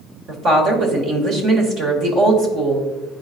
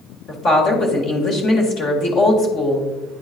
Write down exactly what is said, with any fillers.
Her father was an English minister of the old school.